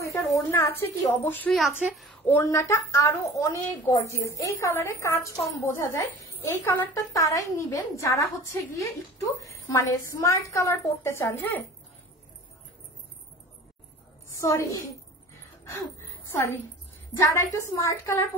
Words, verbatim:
এটার ওড়না আছে কি? অবশ্যই আছে। ওড়নাটা আরো অনেক গর্জিয়াস। এই কালারে কাজ কম বোঝা যায়। এই কালারটা তারাই নিবেন যারা হচ্ছে গিয়ে একটু মানে স্মার্ট কালার পরতে চান। হ্যাঁ সরি সরি যারা একটু স্মার্ট কালার